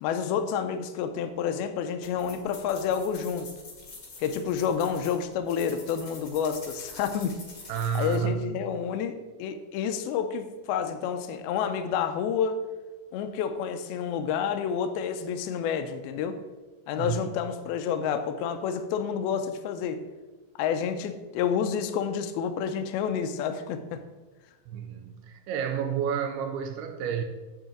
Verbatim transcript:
Mas os outros amigos que eu tenho, por exemplo, a gente reúne para fazer algo junto. Que é tipo jogar um jogo de tabuleiro, que todo mundo gosta, sabe? Ah. Aí a gente reúne e isso é o que faz. Então, assim, é um amigo da rua, um que eu conheci num lugar e o outro é esse do ensino médio, entendeu? Aí nós juntamos para jogar, porque é uma coisa que todo mundo gosta de fazer. Aí a gente, eu uso isso como desculpa para a gente reunir, sabe? É uma boa, uma boa estratégia.